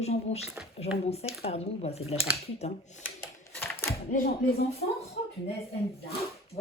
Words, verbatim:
Jambon, jambon sec, pardon, bon, c'est de la charcute. Hein. Les, les enfants, oh punaise, aiment bien.